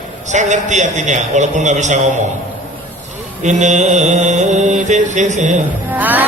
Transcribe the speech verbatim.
Saya ngerti artinya, walaupun nggak bisa ngomong. Ini,